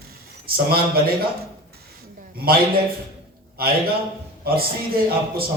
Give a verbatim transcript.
समान बनेगा, my life आएगा और सीधे आपको